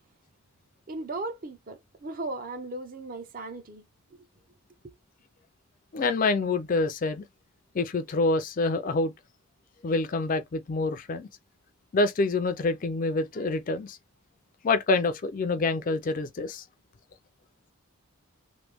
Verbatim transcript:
Indoor people. Bro, I'm losing my sanity. And mine would uh, said, if you throw us uh, out, we'll come back with more friends. Dust is, you know, threatening me with returns. What kind of, you know, gang culture is this?